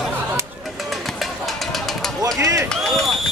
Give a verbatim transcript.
Boa, Gui!